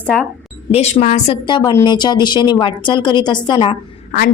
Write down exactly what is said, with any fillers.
देश महासत्ता बनण्याच्या दिशेने वाटचाल करीत असताना